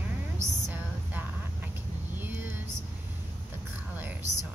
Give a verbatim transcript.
so that I can use the colors. So